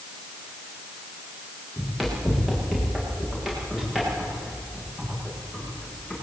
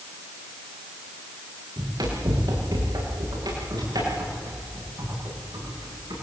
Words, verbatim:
(no speech)